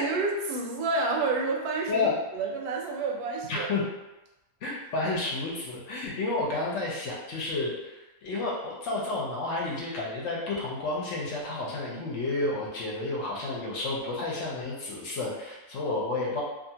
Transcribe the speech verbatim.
就是紫色呀，或者说番薯没有子，跟蓝色没有关系。番薯子，因为我刚刚在想，就是因为我在在我脑海里就感觉在不同光线下，它好像隐隐约约，我觉得又好像有时候不太像那个紫色，所以我我也不知道